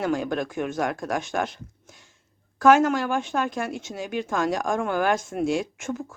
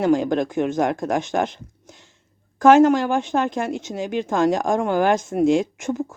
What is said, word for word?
kaynamaya bırakıyoruz arkadaşlar. Kaynamaya başlarken içine bir tane aroma versin diye çubuk